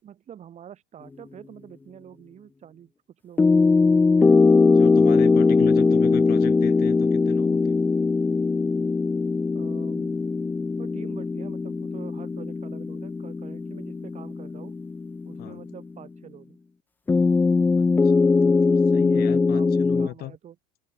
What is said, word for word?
मतलब हमारा स्टार्टअप है तो मतलब इतने लोग नहीं है, चालीस कुछ लोग हैं। जो तुम्हारे पर्टिकुलर जब तुम्हें कोई प्रोजेक्ट देते हैं तो कितने लोग होते हैं? अम, वो टीम बढ़ती है, मतलब वो तो हर प्रोजेक्ट का अलग अलग होता है। करेंटली मैं जिस पे काम कर रहा हूँ उसमें हाँ। मतलब पाँच छः लोग हैं। अच्छा, तो फिर सही है यार, पाँच छह काम लोग हैं काम तो। आया तो